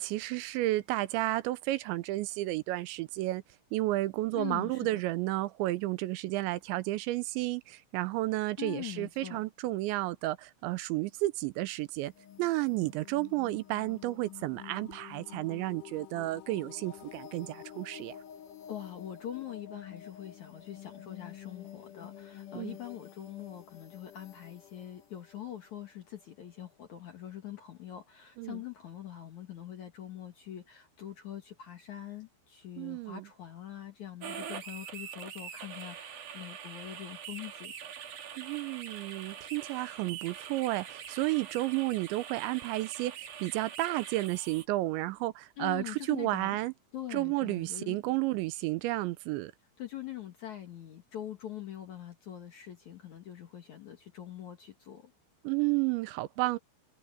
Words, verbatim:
其实是大家都非常珍惜的一段时间。因为工作忙嗯，碌的是的。人呢，会用这个时间来调节身心，然后呢，这也嗯，是非没错。常重要的，呃，属于自己的时间。那你的周末一般都会怎么安排，才能让你觉得更有幸福感、更加充实呀？哇，我周末一般还是会想要去享受一下生活的。呃，一嗯。般我周末可能就会安排一些有时候说是自己的一些活动，还有说是跟朋友。像嗯。跟朋友的话，我们可能会在周末去租车去爬山，去划嗯。船啊，这样的就是跟朋友出去走走，看看美国的这种风景。嗯，听起来很不错哎。所以周末你都会安排一些比较大件的行动，然后，呃，嗯，出去就是那种玩，周末旅对对，就是行、公路旅行这样子。对，就是那种在你周中没有办法做的事情，可能就是会选择去周末去做。嗯，好棒。